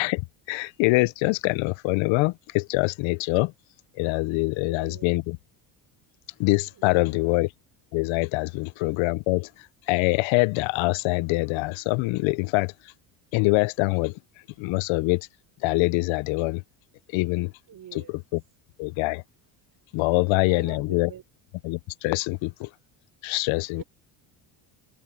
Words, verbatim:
It is just kind of funny. Well, it's just nature. It has it has been this part of the world design has been programmed. But I heard that outside there, there are some. In fact, in the Western world, most of it, the ladies are the one even to Yes. propose to a guy. But over here in Nigeria, they're just stressing people, stressing.